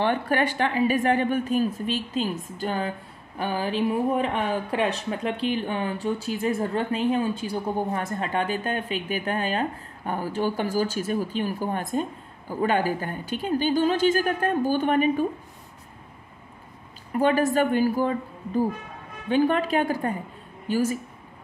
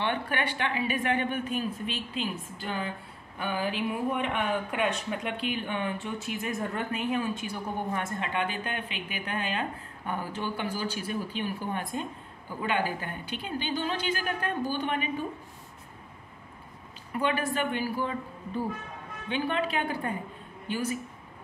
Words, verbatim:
और crush the undesirable things, weak things. Remove और crush मतलब कि जो चीज़ें ज़रूरत नहीं है उन चीज़ों को वो वहाँ से हटा देता है, फेंक देता है, या जो कमज़ोर चीज़ें होती हैं उनको वहाँ से उड़ा देता है. ठीक है, तो ये दोनों चीज़ें करता है, both one and to. What does the wind God do? Wind God क्या करता है? यूजिंग